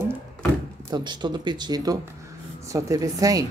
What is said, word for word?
Então, de todo o pedido, só teve esse aí.